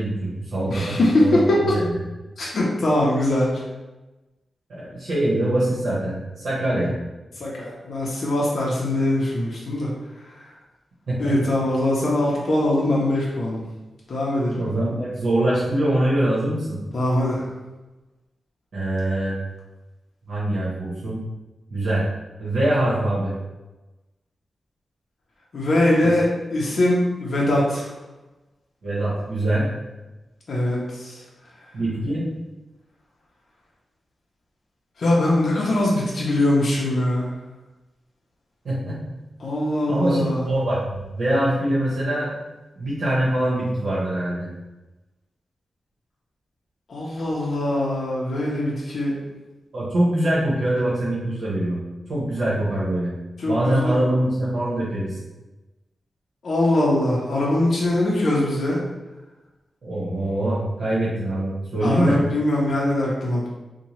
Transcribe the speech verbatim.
Salda falan. Tamam, güzel. Yani şehir de basit zaten. Sakarya. Sakarya. Ben Sivas dersin diye düşünmüştüm de. İyi, tamam, o zaman sen altı puan aldın, ben beş puanım. Devam edelim. O zaman bak zorlaştırıyorum, ona göre hazır mısın? Tamam, hadi. Ee, hangi harf olsun? Güzel. V harfi abi. V ile isim Vedat. Vedat güzel. Evet. Bitki. Ya ben ne kadar az bitki biliyormuşum ya. Allah Ama şimdi Allah. zor bak. V harfiyle mesela bir tane falan bitki vardır herhalde. Allah Allah. V ile bitki. Bak, çok güzel kokuyor. Hadi bak, sana ipucu da veriyorum. Çok güzel kokar böyle. Çok Bazen güzel. arabanın içine falan dökeriz. Allah Allah. Arabanın içine ne döküyoruz bize? Oo, kaybettin abi. Söyleyeyim Ama mi? yok, bilmiyorum, gelmedi aklıma.